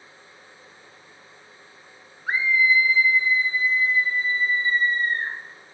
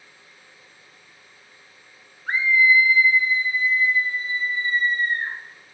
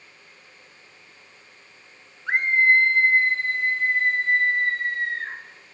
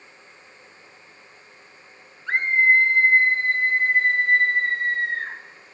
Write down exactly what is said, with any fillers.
(no speech)